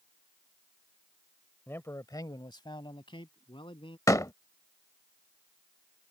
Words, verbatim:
An emperor penguin was found on the Cape well advanced.